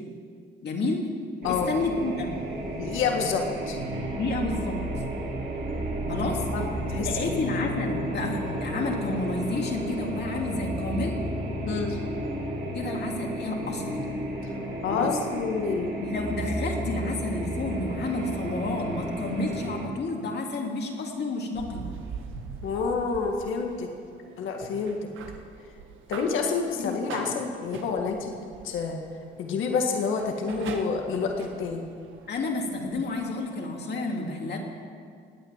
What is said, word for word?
جميل؟ استني دقيقة بالظبط. دقيقة بالظبط. خلاص؟ لقيتي العسل بقى عمل كارملايزيشن كده وبقى عامل زي الكراميل. كده العسل ايه اصلي. اصلي. لو دخلت العسل الفرن وعمل فوران ما تكرملش على طول، ده عسل مش اصلي ومش نقي. اه فهمتك. لا فهمتك. طب انت اصلا بتستخدمي العسل هبه ولا انت بتجيبيه بس اللي هو تاكلوه من وقت للتاني؟ انا بستخدمه، عايزه اقول لك العصايه لما بحلبها